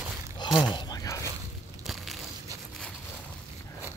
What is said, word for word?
Oh my God.